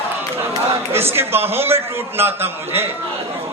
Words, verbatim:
इसकी बाहों में टूटना था मुझे।